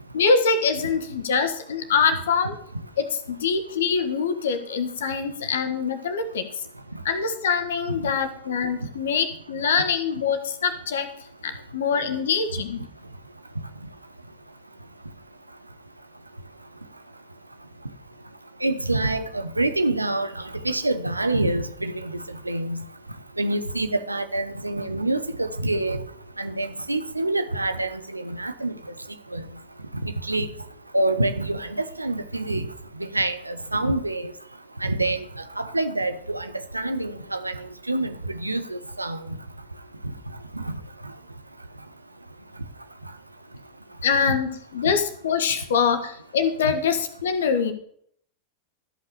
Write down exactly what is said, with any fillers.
Music isn't just an art form, it's deeply rooted in science and mathematics. Understanding that can make learning both subject more engaging. It's like uh, breathing down artificial barriers between disciplines. When you see the patterns in a musical scale and then see similar patterns in a mathematical sequence, it clicks. Or when you understand the physics behind uh, sound waves and then uh, apply that to understanding how an instrument produces sound. And this push for interdisciplinary